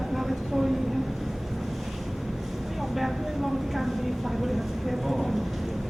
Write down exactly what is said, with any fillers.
เราก็จะโชว์นี้นะไม่ออกแบบด้วยมองที่การดีไซน์บริหารสเกล